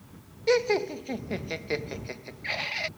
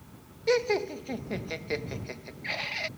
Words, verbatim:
(no speech)